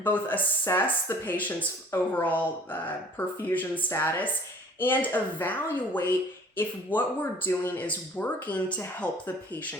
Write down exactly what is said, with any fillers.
both assess the patient's overall uh, perfusion status and evaluate if what we're doing is working to help the patient